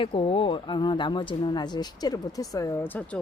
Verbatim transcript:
하고 어, 나머지는 아직 식재를 못했어요. 저쪽